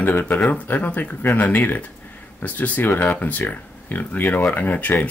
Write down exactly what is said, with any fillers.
end of it, but I don't, I don't think we're going to need it. Let's just see what happens here. You, you know what? I'm going to change.